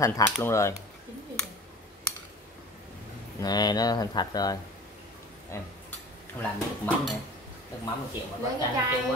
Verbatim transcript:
thành thạch luôn rồi. Nè nó thành thạch rồi. Em không làm nước mắm nè. Nước mắm chịu mà bắt